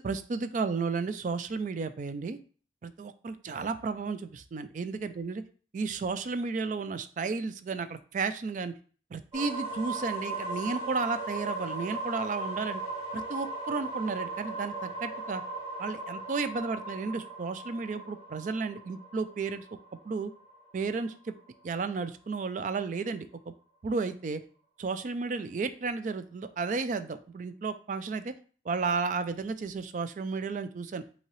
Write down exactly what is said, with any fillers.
ప్రస్తుత కాలంలోనండి సోషల్ మీడియాపై అండి ప్రతి ఒక్కరికి చాలా ప్రభావం చూపిస్తుందండి. ఎందుకంటే ఏంటంటే, ఈ సోషల్ మీడియాలో ఉన్న స్టైల్స్ గాని, అక్కడ ఫ్యాషన్ గాని, ప్రతీది చూసండి ఇంక నేను కూడా అలా తయారవ్వాలి, నేను కూడా అలా ఉండాలని ప్రతి ఒక్కరు అనుకుంటున్నారండి. కానీ దానికి తగ్గట్టుగా వాళ్ళు ఎంతో ఇబ్బంది పడుతున్నారు. ఏంటి సోషల్ మీడియా ఇప్పుడు ప్రజల్నండి ఇంట్లో పేరెంట్స్ ఒకప్పుడు పేరెంట్స్ చెప్తే ఎలా నడుచుకునేవాళ్ళో అలా లేదండి. ఒకప్పుడు అయితే సోషల్ మీడియాలో ఏ ట్రెండ్ జరుగుతుందో అదే చేద్దాం. ఇప్పుడు ఇంట్లో ఒక ఫంక్షన్ అయితే వాళ్ళు ఆ ఆ విధంగా చేసారు. సోషల్ మీడియాలో నేను చూసాను.